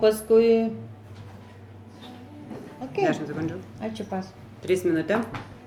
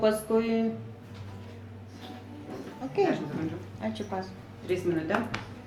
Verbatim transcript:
Паскою. Окей. Даша, закончил? А что пас? Tres minutos.